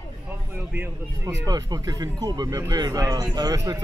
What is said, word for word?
Hopefully we'll be able to see. Je pense pas, je pense qu'elle fait une courbe, mais après elle va, elle va se mettre